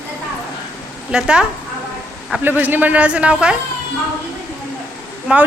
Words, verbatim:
लता, आपल्या भजनी मंडळाचं नाव काय? माऊली.